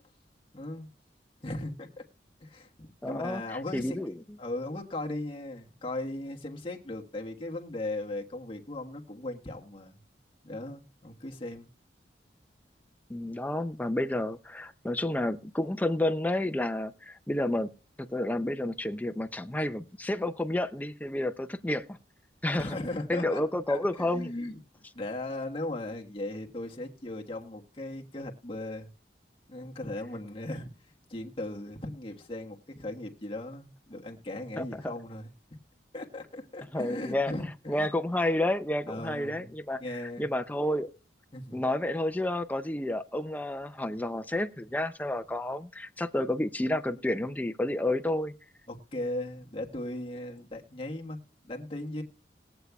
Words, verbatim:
Ừ. Nhưng Đó mà ông có thì ví dụ. xem, ừ, ông có coi đi nha, coi xem xét được, tại vì cái vấn đề về công việc của ông nó cũng quan trọng mà. Đó, ông cứ xem. Ừ, đó và bây giờ nói chung là cũng phân vân đấy, là bây giờ mà thật sự là bây giờ mà chuyển việc mà chẳng may mà sếp ông không nhận đi thì bây giờ tôi thất nghiệp à? Thế liệu có có có được không? Để nếu mà vậy thì tôi sẽ chừa cho ông một cái kế hoạch B. Ừ, có thể mình chuyển từ thất nghiệp sang một cái khởi nghiệp gì đó, được ăn cả ngã về không thôi. Ờ, nghe nghe cũng hay đấy, nghe cũng hay Ờ, đấy, nhưng mà nghe. nhưng mà thôi, nói vậy thôi chứ có gì ông ờ, hỏi dò sếp thử nhá, xem là có sắp tới có vị trí nào cần tuyển không thì có gì ới tôi. Ok, để tôi ờ, nháy mắt đánh tiếng với.